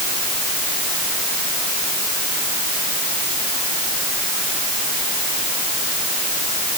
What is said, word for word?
(no speech)